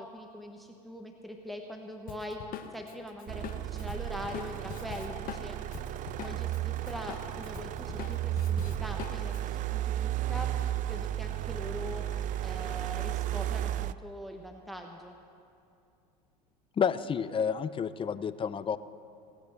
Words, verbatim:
quindi come dici tu, mettere play quando vuoi, sai prima magari c'era l'orario ed era quello, invece poi gestiscola come vuoi tu, c'è più flessibilità, quindi da questo punto di vista credo che anche loro eh, riscoprano appunto il vantaggio. Beh sì, eh, anche perché va detta una cosa.